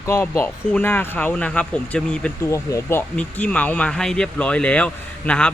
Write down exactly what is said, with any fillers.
ก็เบาะคู่หน้าเขานะครับผมจะมีเป็นตัวหัวเบาะมิกกี้เมาส์มาให้เรียบร้อยแล้วนะครับ